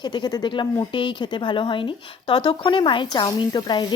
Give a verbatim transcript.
খেতে খেতে দেখলাম মোটেই খেতে ভালো হয়নি। ততক্ষণে মায়ের চাউমিন তো প্রায়